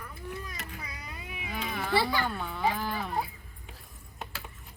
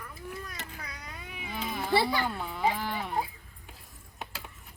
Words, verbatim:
ஆமாமா